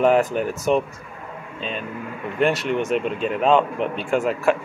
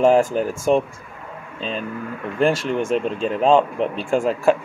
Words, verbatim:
Last let it soak and eventually was able to get it out, but because I cut